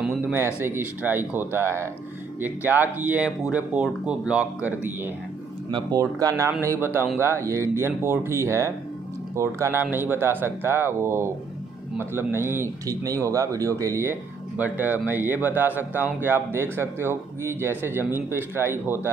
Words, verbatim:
समुद्र में ऐसे की स्ट्राइक होता है। ये क्या किए हैं, पूरे पोर्ट को ब्लॉक कर दिए हैं। मैं पोर्ट का नाम नहीं बताऊंगा, ये इंडियन पोर्ट ही है, पोर्ट का नाम नहीं बता सकता, वो मतलब नहीं ठीक नहीं होगा वीडियो के लिए। बट मैं ये बता सकता हूँ कि आप देख सकते हो कि जैसे ज़मीन पे स्ट्राइक होता है